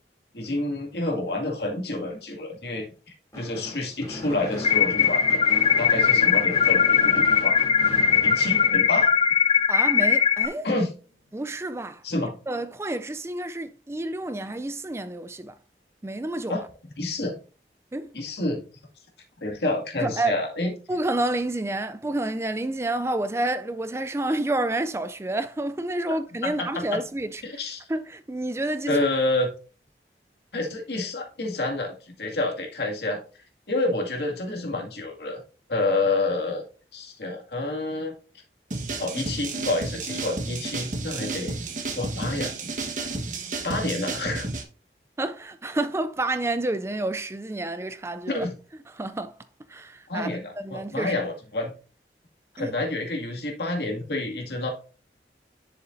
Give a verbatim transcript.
已经因为我玩了很久很久了，因为就是 Switch 一出来的时候我就玩了，大概是什么年份？零八、零七、零八啊？没，哎，不是吧？是吗？呃，旷野之息应该是一六年还是一四年的游戏吧？没那么久吧？一四，嗯，一四，等一下我看一下，哎，不可能零几年，不可能零几年，零几年的话，我才我才上幼儿园、小学，那时候肯定拿不起来 Switch。你觉得记错？呃，还是一三一三的？等一下我得看一下，因为我觉得真的是蛮久了。呃，嗯，哦，一七，不好意思，记错了，一七，那还得哇妈呀，八年了。八年就已经有十几年这个差距了。八年了，妈呀，我我很难有一个游戏八年会一直让